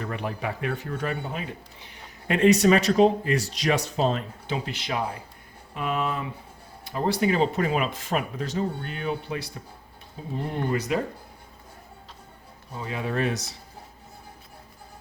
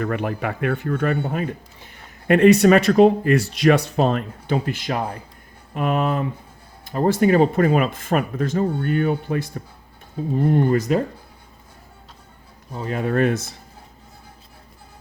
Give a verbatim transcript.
the red light back there if you were driving behind it. And asymmetrical is just fine. Don't be shy. Um, I was thinking about putting one up front, but there's no real place to... Ooh, is there? Oh yeah, there is.